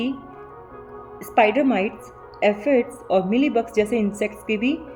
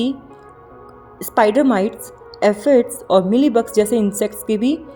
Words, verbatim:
spider mites, aphids और mealybugs जैसे insects की भी